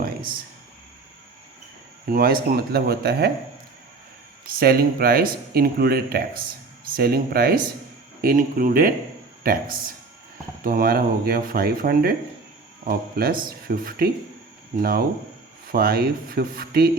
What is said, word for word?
Invoice. Invoice का मतलब होता है selling price included tax, selling price included tax. तो हमारा हो गया फाइव हंड्रेड और plus fifty, now five fifty